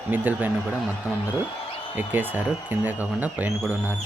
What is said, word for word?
మిద్దెల పైన కూడా మొత్తం అందరూ ఎక్కేశారు. కిందే కాకుండా పైన కూడా ఉన్నారు.